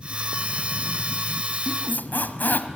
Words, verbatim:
(no speech)